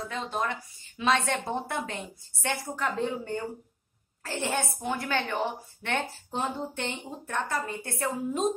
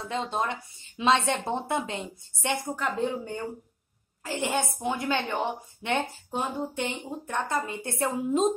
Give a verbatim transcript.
Deodora, mas é bom também. Certo que o cabelo meu, ele responde melhor, né, quando tem o tratamento. Esse é o Nutri